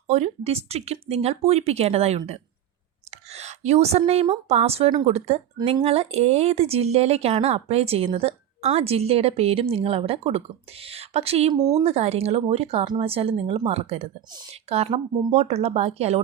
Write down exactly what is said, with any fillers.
ഒരു ഡിസ്ട്രിക്റ്റും നിങ്ങൾ പൂരിപ്പിക്കേണ്ടതായുണ്ട്. യൂസർ നെയിമും പാസ്വേഡും കൊടുത്ത് നിങ്ങൾ ഏത് ജില്ലയിലേക്കാണ് അപ്ലൈ ചെയ്യുന്നത് ആ ജില്ലയുടെ പേരും നിങ്ങളവിടെ കൊടുക്കും. പക്ഷേ ഈ മൂന്ന് കാര്യങ്ങളും ഒരു കാരണവശാലും നിങ്ങൾ മറക്കരുത്. കാരണം മുമ്പോട്ടുള്ള ബാക്കി അലോട്ട്